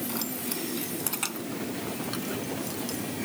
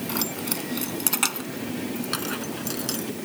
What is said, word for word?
(no speech)